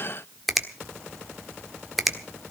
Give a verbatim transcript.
(no speech)